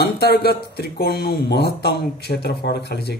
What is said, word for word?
અંતર્ગત ત્રિકોણનું મહત્તમ ક્ષેત્રફળ ખાલી જગ્યા